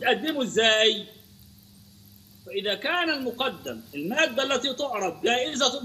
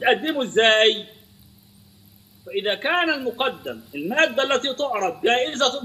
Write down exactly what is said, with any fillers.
تقدمه ازاي؟ فاذا كان المقدم الماده التي تعرض جائزه